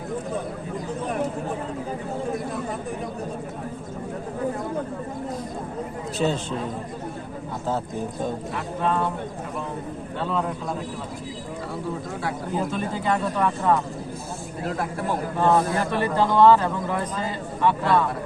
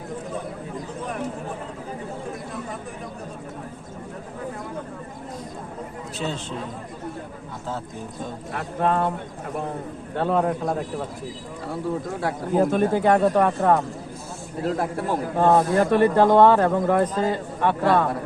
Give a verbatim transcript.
শেষে আকরাম এবং দেলোয়ারের খেলা দেখতে পাচ্ছি। মিয়াতলি থেকে আগত আকরাম, মিয়াতলির দেলোয়ার এবং রয়েছে আকরাম।